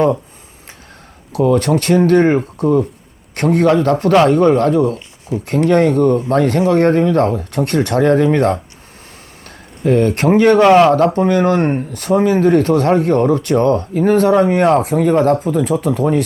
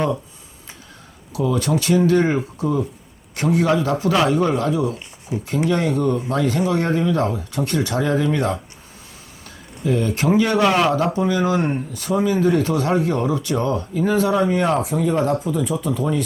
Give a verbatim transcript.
그 정치인들 그 경기가 아주 나쁘다. 이걸 아주 그 굉장히 그 많이 생각해야 됩니다. 정치를 잘해야 됩니다. 예, 경제가 나쁘면은 서민들이 더 살기 어렵죠. 있는 사람이야 경제가 나쁘든 좋든 돈이